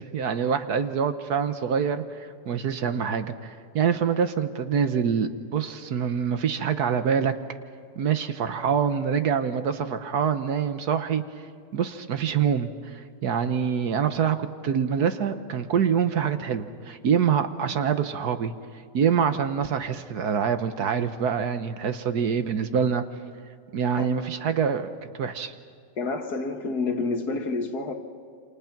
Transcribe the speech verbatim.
يعني الواحد عايز يقعد فعلا صغير وما يشيلش هم حاجة. يعني في المدرسة انت نازل بص، م- مفيش حاجة على بالك، ماشي فرحان، راجع من المدرسة فرحان، نايم صاحي، بص مفيش هموم. يعني انا بصراحة كنت المدرسة كان كل يوم في حاجات حلوة، يا اما عشان اقابل صحابي، يا اما عشان مثلا حصة الالعاب، وانت عارف بقى يعني الحصة دي ايه بالنسبة لنا. يعني مفيش حاجة كانت وحشة. كان احسن يوم في بالنسبه لي في الاسبوع